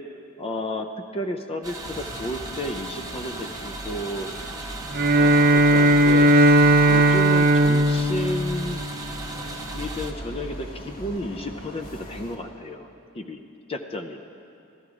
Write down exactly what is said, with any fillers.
어 특별히 서비스가 좋을 때 이십 퍼센트 주고 요즘은 점심이든 저녁이든 기본이 이십 퍼센트가 된 것 같아요, 팁이 시작점이.